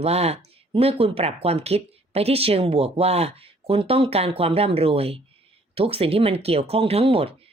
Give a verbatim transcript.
ว่าเมื่อคุณปรับความคิดไปที่เชิงบวกว่าคุณต้องการความร่ำรวยทุกสิ่งที่มันเกี่ยวข้องทั้งหมด